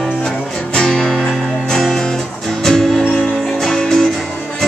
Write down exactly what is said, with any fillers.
(no speech)